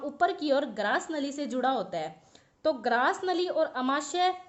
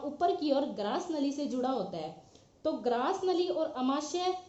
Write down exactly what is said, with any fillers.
ऊपर की ओर ग्रास नली से जुड़ा होता है। तो ग्रास नली और अमाशय